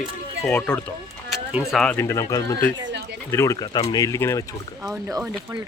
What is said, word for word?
Photo എടുത്തോ ഇനി സാ അതിൻ്റെ നമുക്ക് എന്നിട്ട് ഇതിൽ കൊടുക്കാം തമ്മിലിങ്ങനെ വെച്ച് കൊടുക്കാം.